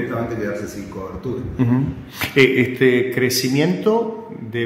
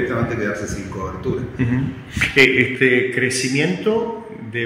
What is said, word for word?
directamente quedarse sin cobertura. Uh-huh. Este crecimiento de